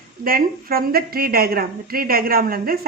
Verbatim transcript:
Then from the tree diagram, the tree diagram lende